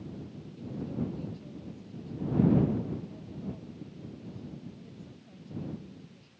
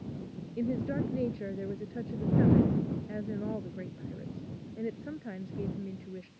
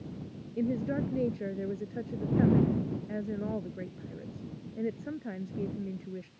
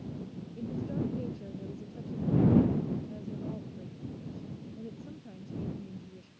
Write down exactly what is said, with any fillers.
In his dark nature there was a touch of the feminine, as in all the great pirates, and it sometimes gave him intuition.